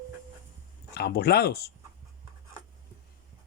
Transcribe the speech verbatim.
A ambos lados.